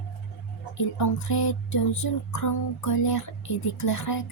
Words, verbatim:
Il entrait dans une grande colère et déclara